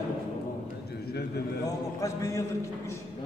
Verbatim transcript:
Kaç bin yıldır gitmiş.